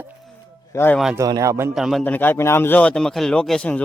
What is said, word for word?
કઈ વાંધો ને આ બંતણ બંતણ કાપીને આમ જોવો તમે ખાલી લોકેશન